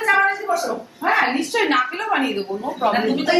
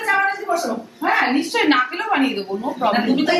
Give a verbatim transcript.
নিশ্চয়ই না খেলেও বানিয়ে দেবো, নো প্রবলেম।